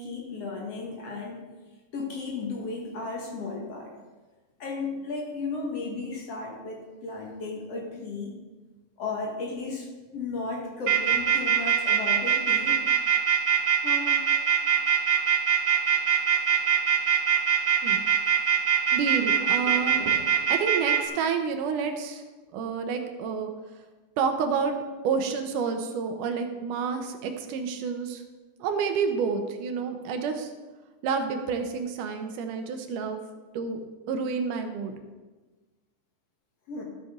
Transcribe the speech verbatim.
keep learning and to keep doing our small part. And, like, you know, maybe start with planting a tree, or at least not complain too much about the tree. Um, Hmm. Deal. Uh, I think next time, you know, let's uh, like uh, talk about oceans also, or like Mars extinctions, or maybe both. You know, I just love depressing science, and I just love to ruin my mood.